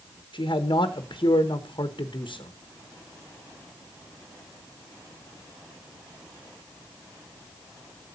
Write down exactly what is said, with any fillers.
She had not a pure enough heart to do so.